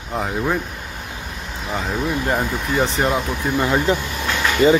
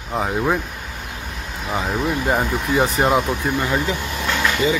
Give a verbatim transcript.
ها هي وين ها هي وين اللي عنده كيا سيراتو كيما هكذا غير